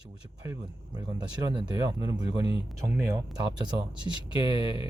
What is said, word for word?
오십팔 분 물건 다 실었는데요. 오늘은 물건이 적네요. 다 합쳐서 칠십 개